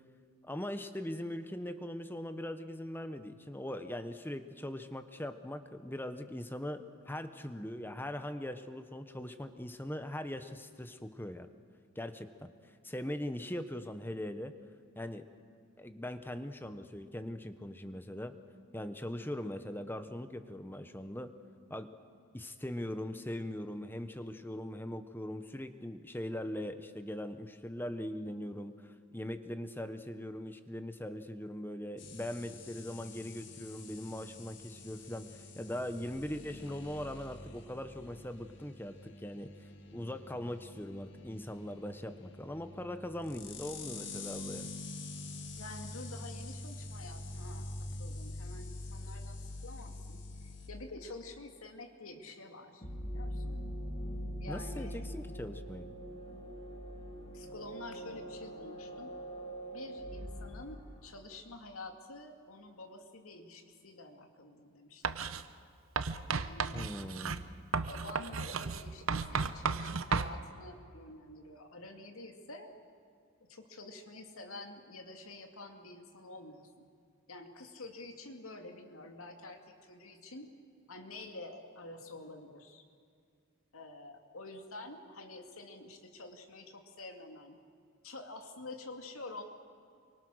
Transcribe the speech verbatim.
Ama işte bizim ülkenin ekonomisi ona birazcık izin vermediği için o yani sürekli çalışmak, şey yapmak birazcık insanı her türlü ya her hangi yaşta olursa olsun çalışmak insanı her yaşta stres sokuyor yani. Gerçekten. Sevmediğin işi yapıyorsan hele hele yani ben kendim şu anda söyleyeyim. Kendim için konuşayım mesela. Yani çalışıyorum mesela. Garsonluk yapıyorum ben şu anda. Bak, istemiyorum, sevmiyorum. Hem çalışıyorum hem okuyorum. Sürekli şeylerle işte gelen müşterilerle ilgileniyorum. Yemeklerini servis ediyorum, içkilerini servis ediyorum böyle. Beğenmedikleri zaman geri götürüyorum. Benim maaşımdan kesiliyor falan. Ya daha yirmi bir yaşında olmama rağmen artık o kadar çok mesela bıktım ki artık yani uzak kalmak istiyorum artık insanlardan şey yapmaktan. Ama para kazanmayınca da olmuyor mesela abla yani. Yani dur daha yeni çalışma hayatına atıldın. Hemen insanlardan sıkılamazsın. Ya bir de çalışmayı sevmek diye bir şey var. Biliyor musun? Nasıl Yani seveceksin ki çalışmayı? psikologlar şöyle bir şey bulmuştum. Bir insanın çalışma hayatı onun babasıyla ilişkisiyle alakalıdır demişler. Yani Hmm. babanla olan ilişkisi çalışma hayatını yönlendiriyor. Aran iyi değilse çok çalışmayı seven ya da şey yapan bir insan olmuyorsun. Yani kız çocuğu için böyle bilmiyorum. Belki erkek çocuğu için anneyle arası olabilir. Ee, O yüzden hani senin işte çalışmayı çok sevmemen, ça- aslında çalışıyor ol-